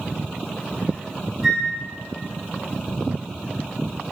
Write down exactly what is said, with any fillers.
(no speech)